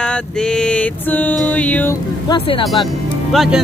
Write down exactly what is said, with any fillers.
Birthday to you. Go and say in a bag. Go and join